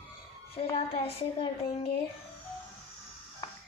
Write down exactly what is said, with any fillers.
फिर आप ऐसे कर देंगे,